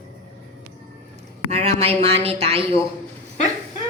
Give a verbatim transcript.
Para may money tayo.